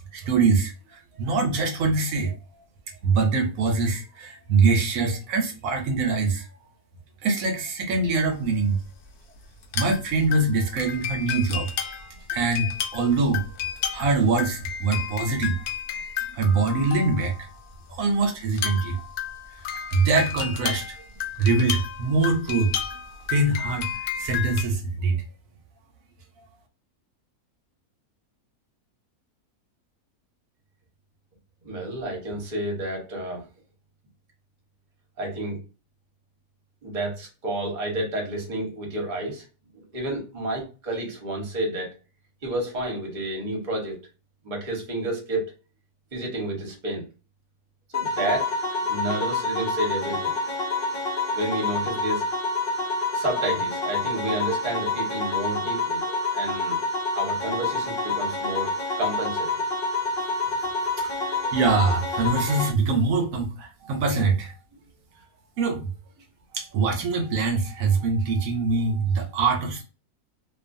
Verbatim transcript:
Stories, not just what they say, but their pauses, gestures, and spark in their eyes. It's like a second layer of meaning. My friend was describing her new job, and although her words were positive, her body leaned back, almost hesitantly. That contrast revealed more truth than her sentences did. Well, I can say that uh, I think that's called either that listening with your eyes. Even my colleagues once said that he was fine with a new project, but his fingers kept fidgeting with his pen. So that nervous rhythm said everything. When we notice these subtitles, I think we understand the people more deeply, and our conversations becomes more compensatory. Yeah, conversations become more com- compassionate. You know, watching my plans has been teaching me the art of